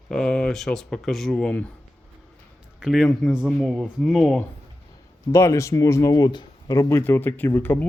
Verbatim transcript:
Зараз покажу вам. Клієнт не замовив. Но далі ж можна от робити отакі викаблуки.